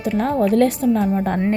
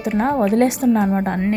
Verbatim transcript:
వదిలేస్తున్నా అనమాట అన్ని